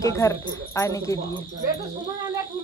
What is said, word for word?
के घर आने के लिए।